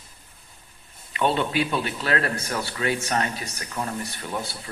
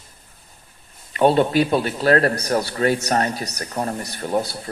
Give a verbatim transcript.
Although people declare themselves great scientists, economists, philosophers,